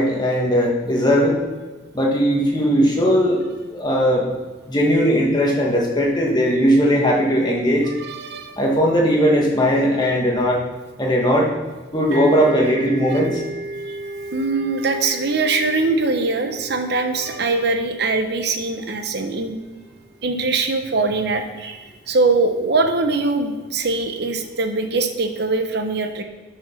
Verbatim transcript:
and uh, reserved. But if you show uh, genuine interest and respect, they're usually happy to engage. I found that even a smile and not and a nod could open up a little moments. Mm, that's reassuring to hear. Sometimes I worry I'll be seen as an in- intrusive foreigner. So, what would you say is the biggest takeaway from your trip?